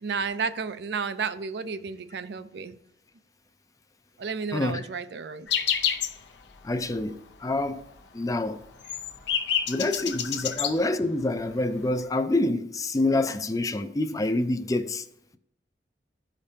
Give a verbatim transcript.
Now that can now that way, what do you think it can help with? Well, let me know that I Hmm. was right or wrong. Actually, um, now would I say this? uh, Would I say this is an advice because I've been in similar situation. If I really get